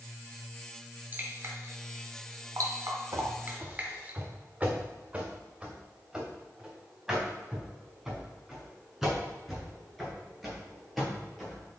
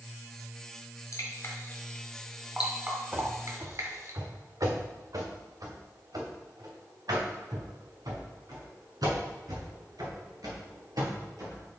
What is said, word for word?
(no speech)